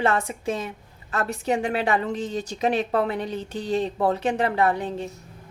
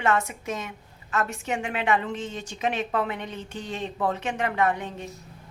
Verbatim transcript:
ला सकते हैं। अब इसके अंदर मैं डालूँगी ये चिकन, एक पाव मैंने ली थी, ये एक बाउल के अंदर हम डाल लेंगे।